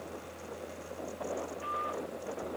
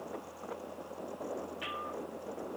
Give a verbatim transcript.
(no speech)